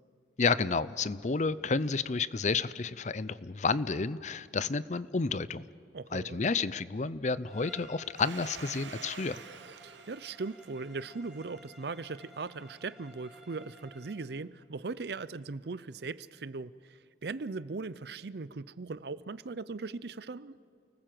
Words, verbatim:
Ja, genau. Symbole können sich durch gesellschaftliche Veränderungen wandeln. Das nennt man Umdeutung. Okay. Alte Märchenfiguren werden heute oft anders gesehen als früher. Ja, das stimmt wohl. In der Schule wurde auch das magische Theater im Steppen wohl früher als Fantasie gesehen, aber heute eher als ein Symbol für Selbstfindung. Werden denn Symbole in verschiedenen Kulturen auch manchmal ganz unterschiedlich verstanden?